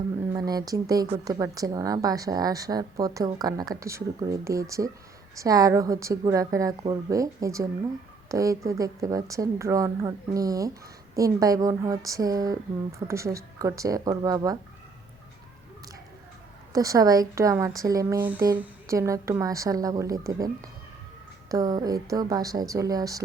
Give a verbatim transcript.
মানে চিন্তাই করতে পারছিল না। বাসায় আসার পথেও কান্নাকাটি শুরু করে দিয়েছে, সে আরও হচ্ছে ঘোরাফেরা করবে এই জন্য। তো এই তো দেখতে পাচ্ছেন ড্রোন নিয়ে তিন ভাই বোন হচ্ছে ফটোশ্যুট করছে ওর বাবা। তো সবাই একটু আমার ছেলে মেয়েদের জন্য একটু মাশাআল্লাহ বলে দেবেন। তো এই তো বাসায় চলে আসলাম।